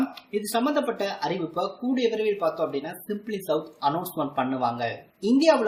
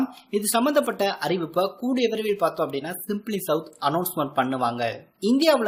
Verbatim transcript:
இது சம்பந்தப்பட்ட அறிவிப்பை கூடிய விரைவில் பார்த்தோம் அப்படின்னா சிம்பிளி சவுத் அனௌன்ஸ்மெண்ட் பண்ணுவாங்க. இந்தியாவில்